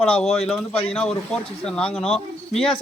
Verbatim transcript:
பலாவோ இல்லை வந்து பார்த்தீங்கன்னா ஒரு ஃபோர் சீசன் வாங்கணும் மியா